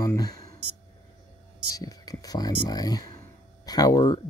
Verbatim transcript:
Let's see if I can find my power